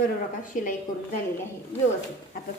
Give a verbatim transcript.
बरोबर का शिलाई करून झालेली आहे व्यवस्थित. आता